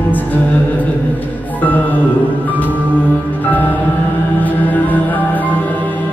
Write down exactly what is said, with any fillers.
เธอเฝ้า